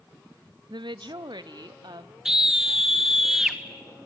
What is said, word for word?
The majority of